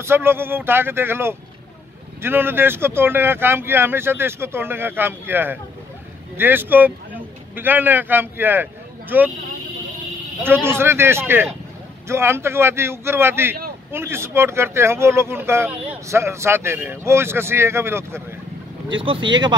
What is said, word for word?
सब लोगों को उठा के देख लो, जिन्होंने देश को तोड़ने का काम किया, हमेशा देश को तोड़ने का काम किया है, देश को बिगाड़ने का काम किया है। जो जो दूसरे देश के जो आतंकवादी उग्रवादी उनकी सपोर्ट करते हैं, वो लोग उनका साथ दे रहे हैं, वो इसका सीए का विरोध कर रहे हैं। जिसको सीए का